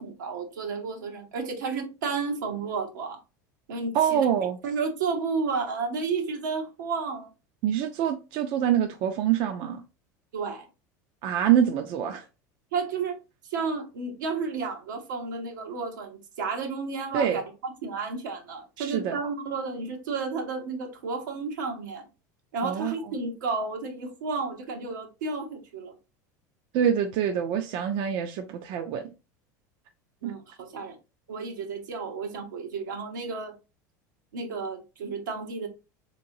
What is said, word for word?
很高，我坐在骆驼上，而且它是单峰骆驼，然后你骑的时候坐不稳，它一直在晃。你是坐就坐在那个驼峰上吗？对。啊，那怎么坐啊？它就是像你要是两个峰的那个骆驼，你夹在中间吧，感觉还挺安全的。是的。单峰骆驼，你是坐在它的那个驼峰上面，然后它还挺高，它一晃我就感觉我要掉下去了。对的，对的，我想想也是不太稳。嗯，好吓人！我一直在叫，我想回去，然后那个那个就是当地的